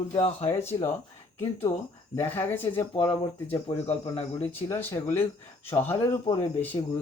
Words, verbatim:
দেওয়া হয়েছিল, কিন্তু দেখা গেছে যে পরবর্তী যে পরিকল্পনাগুলি ছিল সেগুলি শহরের উপরে বেশি গুরুত্ব